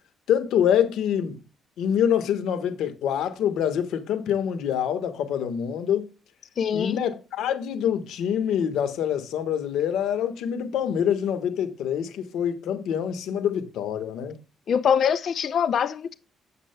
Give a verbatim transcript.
Tanto é que em mil novecentos e noventa e quatro o Brasil foi campeão mundial da Copa do Mundo e Sim. metade do time da seleção brasileira era o time do Palmeiras de noventa e três que foi campeão em cima do Vitória, né? E o Palmeiras tem tido uma base muito